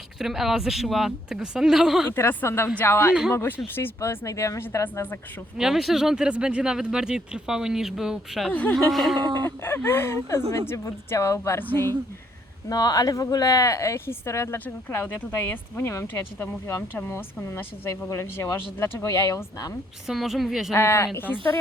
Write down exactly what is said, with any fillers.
którym Ela zeszyła mm. tego sandała. I teraz sandał działa no. i mogłyśmy przyjść, bo znajdujemy się teraz na Zakrzówku. Ja myślę, że on teraz będzie nawet bardziej trwały niż był przed. No. Teraz będzie but działał bardziej. No, ale w ogóle historia, dlaczego Klaudia tutaj jest, bo nie wiem, czy ja Ci to mówiłam, czemu, skąd ona się tutaj w ogóle wzięła, że dlaczego ja ją znam. Co, może mówiłaś, ale nie e, pamiętam. Historia